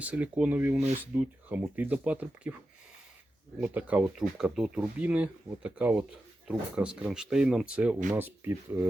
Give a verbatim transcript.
Силіконові у нас йдуть, хомути до патрубків. Ось така от трубка до турбіни, ось така от трубка з кронштейном, це у нас під